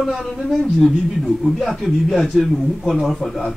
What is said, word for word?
no no na ngire bibi do obi aka bibi a chere no hu kono for that